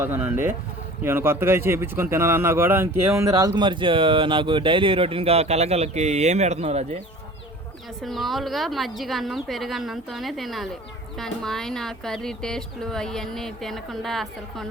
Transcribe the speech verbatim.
పోతానండి. ఏమైనా కొత్తగా చేయించుకొని తినాలన్నా కూడా ఇంకేముంది రాజకుమారి నాకు డైలీ రొటీన్గా కలగలకి ఏం పెడుతున్నావు రాజీ? అసలు మామూలుగా మజ్జిగ అన్నం పెరుగన్నంతోనే తినాలి, కానీ మా ఆయన కర్రీ టేస్ట్లు అవన్నీ తినకుండా అసలు